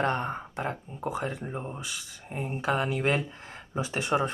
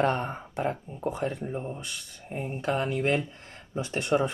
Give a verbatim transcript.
para, para coger los, en cada nivel los tesoros